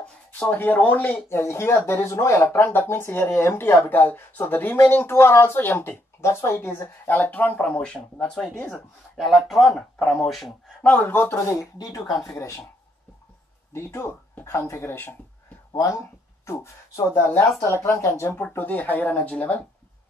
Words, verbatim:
So here only, uh, here there is no electron, that means here a empty orbital. So the remaining two are also empty. That's why it is electron promotion. That's why it is electron promotion. Now we'll go through the D two configuration. D two configuration. one, two. So the last electron can jump to the higher energy level.